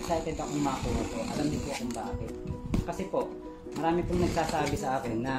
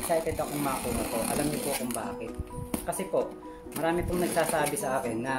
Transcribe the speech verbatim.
Excited akong makuha to. Alam niyo po kung bakit. Kasi po, marami pong nagsasabi sa akin na